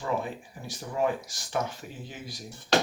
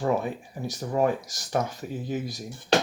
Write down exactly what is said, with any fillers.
right and it's the right stuff that you're using,